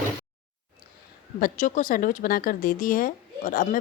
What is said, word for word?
बच्चों को सैंडविच बनाकर दे दी है और अब मैं